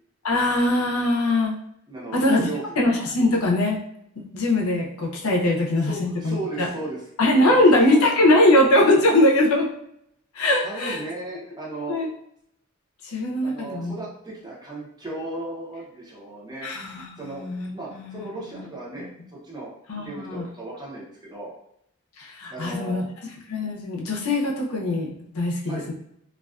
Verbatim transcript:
ああ、あとはジムでの写真とかね、ジムでこう鍛えてる時の写真とかめっそうですちゃ、そうです。あれなんだ、見たくないよって思っちゃうんだけど。多分ね、あのはい。自分のあの、中でも。育ってきた環境でしょうね。その、まあ、そのロシアとかはね、そっちの系の人はか分かんないですけど、ああ、でもの私ウクライナ人、女性が特に大好きはい。です。